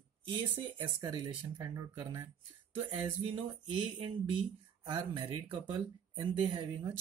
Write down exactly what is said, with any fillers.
ए से एस का relation find out करना है। तो as we know A and B are married couple and they having a